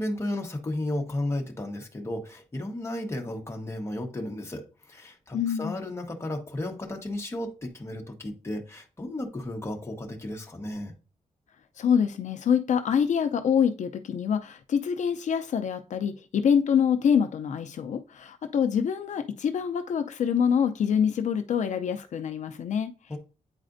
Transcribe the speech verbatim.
イベント用の作品を考えてたんですけど、いろんなアイデアが浮かんで迷ってるんです。たくさんあうん、る中からこれを形にしようって決めるときって、どんな工夫が効果的ですかね。そうですね。そういったアイディアが多いっていう時には、実現しやすさであったり、イベントのテーマとの相性、あと自分が一番ワクワクするものを基準に絞ると選びやすくなりますね。